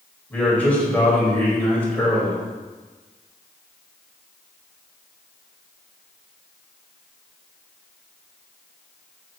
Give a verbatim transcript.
We are just about on the eighty-ninth parallel.